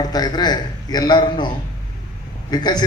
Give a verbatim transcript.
ಮಾಡ್ತಾ ಇದ್ರೆ ಎಲ್ಲರನ್ನು ವಿಕಸಿತ